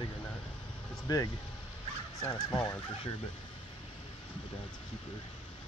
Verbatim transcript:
Big or not. It's big. It's not a small one for sure, but my dad's a keeper.